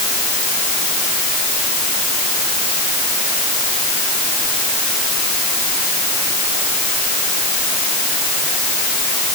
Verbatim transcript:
(no speech)